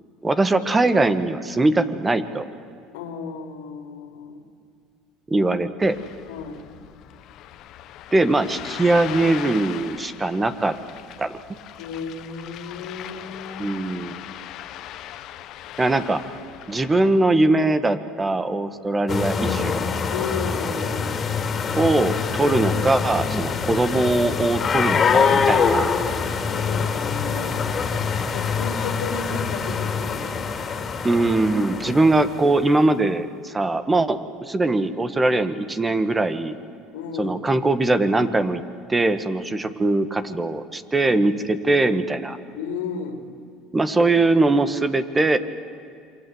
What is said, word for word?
私は海外には住みたくないとああ。言われて、はい。で、まあ、引き上げるしかなかったの。へうん。だからなんか、自分の夢だったオーストラリア移住を取るのか、その子供を取るのかみたいな。うーん、自分がこう今までさ、もうすでにオーストラリアにいちねんぐらい、その観光ビザで何回も行って、その就職活動をして見つけてみたいな。うん。まあそういうのもすべて